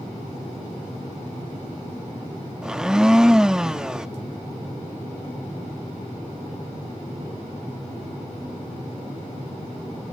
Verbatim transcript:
(no speech)